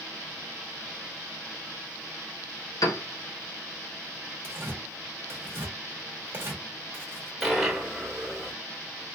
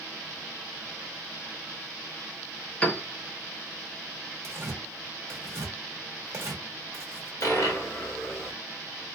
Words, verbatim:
(no speech)